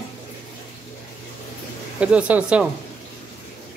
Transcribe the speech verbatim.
Cadê o Sansão?